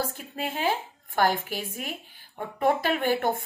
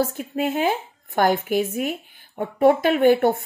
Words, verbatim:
कितने हैं? Five KG और टोटल वेट ऑफ